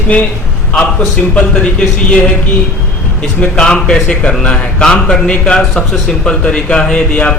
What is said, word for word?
इसमें आपको सिंपल तरीके से ये है कि इसमें काम कैसे करना है। काम करने का सबसे सिंपल तरीका है, यदि आप